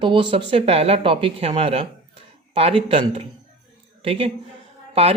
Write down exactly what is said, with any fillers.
तो वो सबसे पहला टॉपिक है हमारा पारितंत्र। ठीक है,